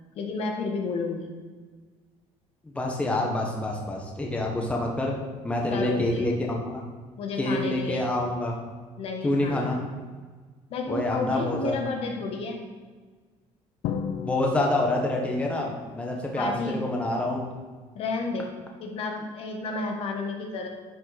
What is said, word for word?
लेकिन मैं फिर भी बोलूंगी। बस यार, बस बस बस, ठीक है, अब गुस्सा मत कर। मैं तेरे लिए केक करूंगी। लेके आऊंगा। मुझे केक खाने के लेके लिए। आऊंगा। नहीं क्यों नहीं खाना। खाना? मैं क्यों वो यार ना, खाऊंगी, बहुत मेरा ज्यादा, बर्थडे थोड़ी है। बहुत ज्यादा हो रहा है तेरा, ठीक है ना। मैं जब से प्यार से हाजी, तेरे को मना रहा हूँ। रहन दे। इतना इतना मेहरबान होने की जरूरत